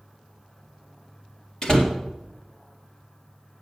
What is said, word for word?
(no speech)